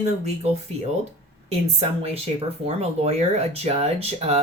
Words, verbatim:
in the legal field in some way, shape, or form, a lawyer, a judge, uh,